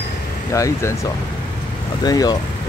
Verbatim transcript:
牙医诊所，这边有